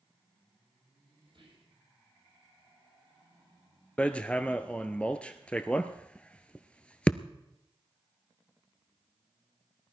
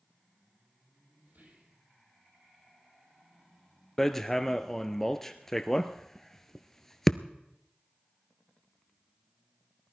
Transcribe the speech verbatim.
Sledgehammer on mulch, take one.